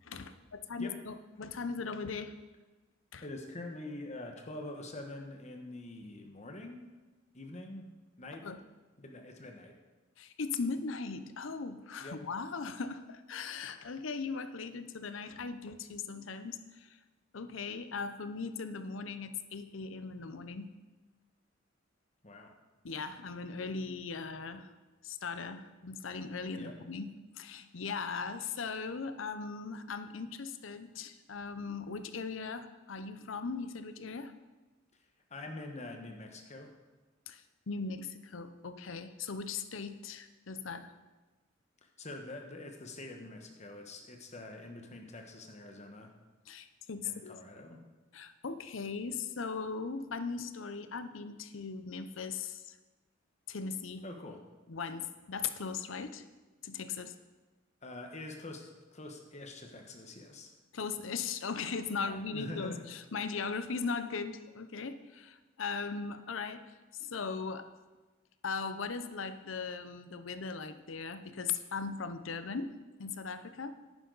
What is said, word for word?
What time yep. is it? What time is it over there? It is currently uh, twelve oh seven in the morning, evening, night. Oh. Midnight. It's midnight. It's midnight. Oh, yep. Wow. Okay, you work late into the night. I do too sometimes. Okay, uh, for me it's in the morning. It's eight a m in the morning. Wow. Yeah, I'm an early uh, starter. I'm starting early in yep. the morning. Yeah, so um, I'm interested. Um, which area are you from? You said which area? I'm in uh, New Mexico. New Mexico. Okay. So which state is that? So the, the, it's the state of New Mexico. It's it's uh, in between Texas and Arizona Texas. and Colorado. Okay. So funny story. I've been to Memphis, Tennessee. Oh, cool. Once. That's close, right? To Texas. Uh, it is close, close-ish to Texas. Yes. Close-ish. Okay. It's not really close. My geography is not good. Okay. Um. All right. So, uh, what is like the the weather like there? Because I'm from Durban in South Africa.